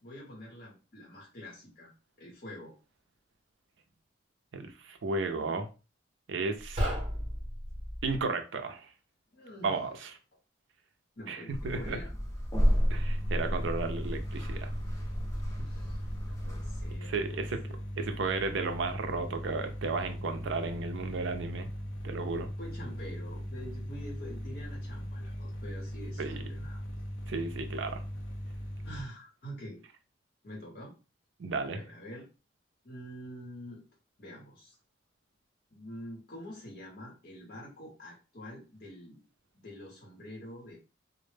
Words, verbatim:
Voy a poner la, la más clásica, el fuego. El fuego es incorrecto. Vamos. No fue Era controlar la electricidad. Sí, ese, ese poder es de lo más roto que te vas a encontrar en el mundo del anime, te lo juro. Fue champero. Fui, fue, tiré a la champa la voz, pero así es. Sí, sí, sí, claro. Ok, me toca. Dale. A ver. Mm, veamos. Mm, ¿Cómo se llama el barco actual del, de los sombreros de